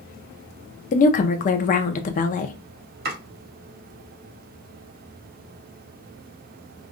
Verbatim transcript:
The newcomer glared round at the valet.